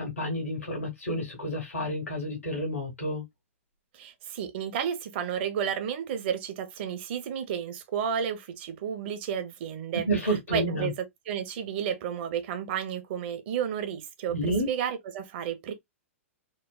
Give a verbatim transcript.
campagne di informazione su cosa fare in caso di terremoto? Sì, in Italia si fanno regolarmente esercitazioni sismiche in scuole, uffici pubblici e aziende. Per Poi la fortuna. protezione civile promuove campagne come Io non rischio per Mh-mh. spiegare cosa fare prima